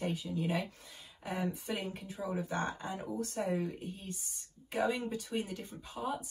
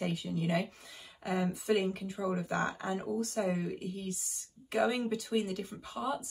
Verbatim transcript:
station, you know, um, fully in control of that. And also he's going between the different parts